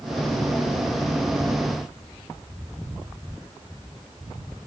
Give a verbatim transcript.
(no speech)